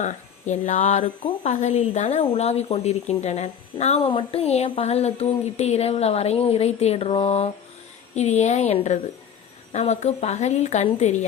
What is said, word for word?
எல்லாருக்கும் பகலில் தானே உலாவி கொண்டிருக்கின்றனர். நாம் மட்டும் ஏன் பகலில் தூங்கிட்டு இரவில் வரையும் இறை தேடுறோம்? இது ஏன் என்றது. நமக்கு பகலில் கண் தெரியாது.